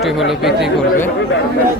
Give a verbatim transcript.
হলে বিক্রি করবে।